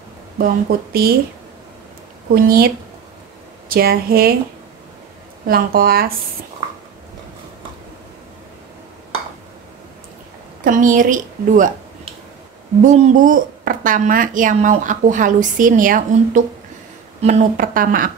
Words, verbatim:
bawang putih, kunyit, jahe, lengkoas, kemiri dua. Bumbu pertama yang mau aku halusin ya untuk menu pertama